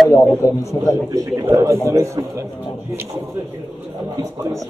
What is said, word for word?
Ja, aber dann ist es eigentlich